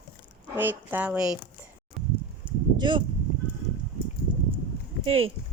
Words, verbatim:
Wait, ah, wait. Ju. Hey.